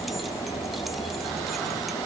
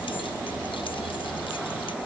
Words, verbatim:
(no speech)